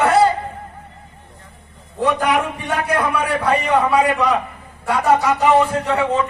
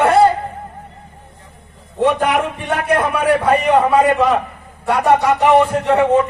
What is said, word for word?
है वो दारू पिला के हमारे भाइयों हमारे दादा काकाओं से जो है वोट